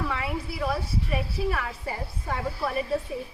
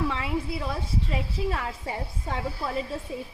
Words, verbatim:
minds, we're all stretching ourselves, so I would call it the safe